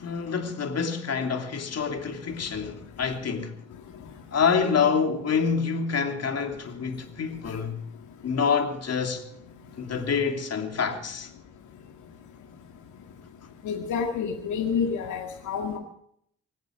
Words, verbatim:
Mm, that's the best kind of historical fiction, I think. I love when you can connect with people, not just the dates and facts. Exactly, it made me realize how much